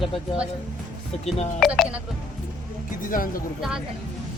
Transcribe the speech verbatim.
गटाच्या सकिना सकिना ग्रुप किती जणांचा ग्रुप? दहा जण.